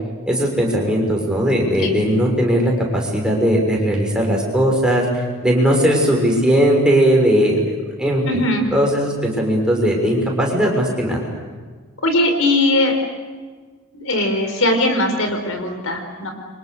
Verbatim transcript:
esos pensamientos, ¿no? De de de no tener la capacidad de de realizar las cosas, de no ser suficiente, de en fin, Ujú. todos esos pensamientos de de incapacidad más que nada. Oye, y, eh, si alguien más te lo pregunta, ¿no?